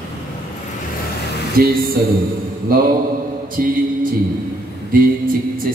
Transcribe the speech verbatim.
J seru lo chi chi di